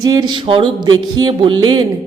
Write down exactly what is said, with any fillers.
নিজের স্বরূপ দেখিয়ে বললেন,